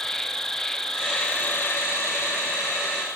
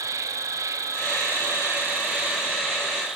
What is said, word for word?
(no speech)